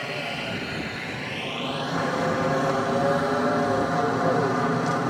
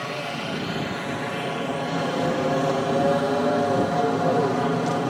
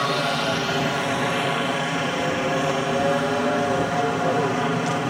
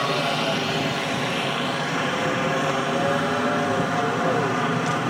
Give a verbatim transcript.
(no speech)